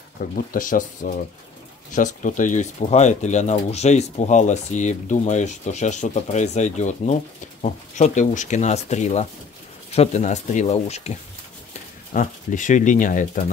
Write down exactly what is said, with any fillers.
Как будто сейчас, сейчас кто-то ее испугает, или она уже испугалась и думает, что сейчас что-то произойдет. Ну, что ты ушки наострила? Что ты наострила ушки? А, еще и линяет она.